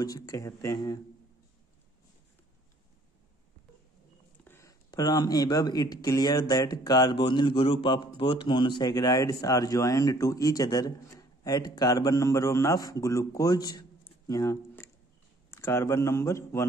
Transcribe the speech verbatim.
कहते हैं। From above it clear that carbonyl group of both monosaccharides are joined to each other at carbon number one of glucose। यहाँ carbon number one